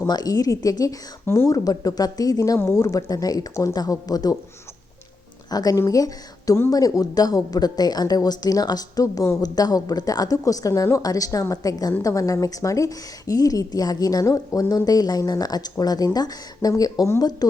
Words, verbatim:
ಈ ರೀತಿಯಾಗಿ ಮೂರು ಬಟ್ಟು ಪ್ರತಿದಿನ ಮೂರು ಬಟ್ಟನ್ನು ಇಟ್ಕೊತಾ ಹೋಗ್ಬೋದು. ಆಗ ನಿಮಗೆ ತುಂಬಾ ಉದ್ದ ಹೋಗ್ಬಿಡುತ್ತೆ, ಅಂದರೆ ಹೊಸ್ಲಿನ ಅಷ್ಟು ಉದ್ದ ಹೋಗ್ಬಿಡುತ್ತೆ. ಅದಕ್ಕೋಸ್ಕರ ನಾನು ಅರಿಶಿನ ಮತ್ತು ಗಂಧವನ್ನು ಮಿಕ್ಸ್ ಮಾಡಿ ಈ ರೀತಿಯಾಗಿ ನಾನು ಒಂದೊಂದೇ ಲೈನನ್ನು ಹಚ್ಕೊಳ್ಳೋದ್ರಿಂದ ನಮಗೆ ಒಂಬತ್ತು